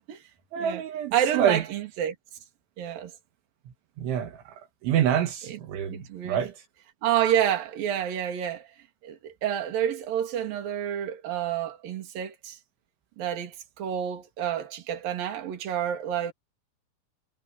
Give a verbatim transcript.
I Yeah. mean, I it's don't like like, insects. Yes. yeah, even ants, It's really, it's weird. right? Oh yeah, yeah, yeah, yeah. Uh, there is also another uh, insect that it's called uh, chicatana, which are like